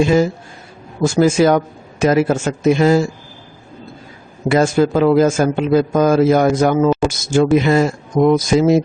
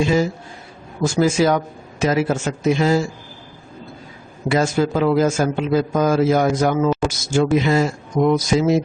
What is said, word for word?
हैं उसमें से आप तैयारी कर सकते हैं। गैस पेपर हो गया, सैम्पल पेपर या एग्ज़ाम नोट्स जो भी हैं वो सेम ही